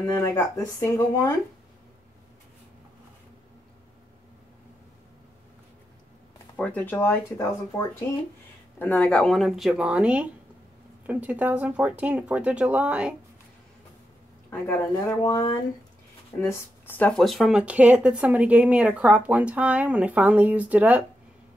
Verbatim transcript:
And then I got this single one. fourth of July two thousand fourteen. And then I got one of Giovanni from two thousand fourteen, fourth of July. I got another one. And this stuff was from a kit that somebody gave me at a crop one time when I finally used it up.